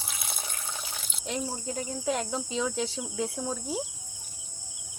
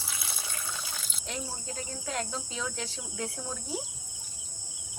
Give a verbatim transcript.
এই মুরগিটা কিন্তু একদম পিওর দেশি দেশি মুরগি।